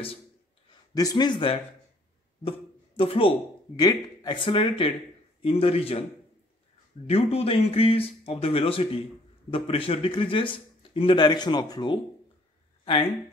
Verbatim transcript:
This means that the, the flow gets accelerated in the region. Due to the increase of the velocity, the pressure decreases in the direction of flow, and